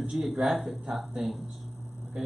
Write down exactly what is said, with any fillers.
geographic type things.